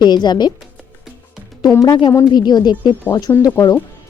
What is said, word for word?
পেয়ে যাবে। তোমরা কেমন ভিডিও দেখতে পছন্দ করো